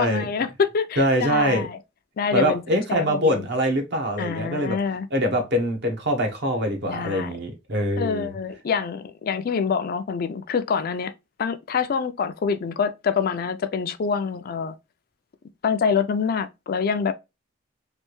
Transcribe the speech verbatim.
อะไรเนาะ ใช่ ๆ ๆ ได้เหมือนแบบ เอ๊ะ ใครมาบ่นอะไรหรือเปล่า อะไรอย่างเงี้ย ก็เลยแบบ เออ อา เดี๋ยวแบบเป็น เป็นข้อ by ข้อไปดีกวไ่ดา ้ อะไรอย่างงี้ เออ เออ อย่าง อย่างที่บิ่มบอกเนาะ ของบิ่ม คือก่อนหน้าเนี้ย ตั้ง ถ้าช่วงก่อนโควิดบิ่มก็จะประมาณนั้น จะเป็นช่วง เอ่อ ตั้งใจลดน้ำหนัก แล้วยังแบบ